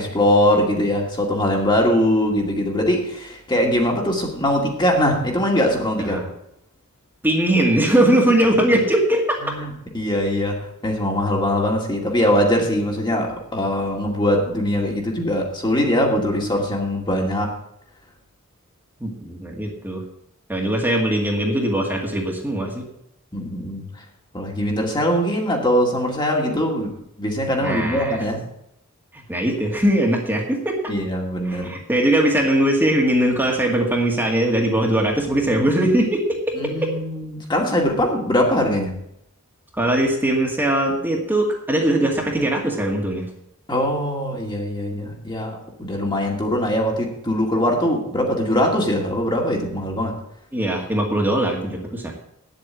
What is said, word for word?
explore gitu ya, suatu hal yang baru gitu-gitu. Berarti kayak game apa tuh, Subnautica. Nah, itu main nggak Subnautica? Pingin, belum punya banget juga. Iya iya, eh semua mahal-mahal banget sih. Tapi ya wajar sih, maksudnya eh, ngebuat dunia kayak gitu juga sulit ya, butuh resource yang banyak. Nah itu. Nah juga saya beli game-game itu di bawah seratus ribu semua sih. Hmm. Kalau lagi winter sale mungkin atau summer sale gitu, biasanya kadang lebih murah kan ya. Nah, nah itu enak ya. Iya bener. Saya juga bisa nunggu sih, ingin nunggu kalau Cyberpunk misalnya udah di bawah dua ratus mungkin saya beli. Hmm. Sekarang Cyberpunk berapa harganya? Kalau di Steam Sale itu ada udah sampai tiga ratus kan untungnya. Oh iya iya iya, ya udah lumayan turun lah ya. Waktu dulu keluar tuh berapa, tujuh ratus ya, berapa berapa itu mahal banget. Iya, lima puluh dolar, tujuh ratusan.